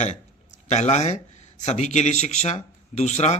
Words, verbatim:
है। पहला है सभी के लिए शिक्षा, दूसरा